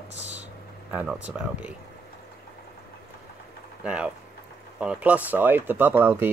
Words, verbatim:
and lots of algae. Now, on a plus side, the bubble algae